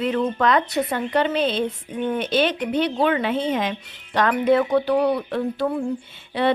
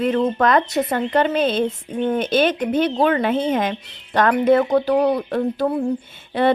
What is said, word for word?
विरूपाक्ष शंकर में एक भी गुण नहीं है। कामदेव को तो तुम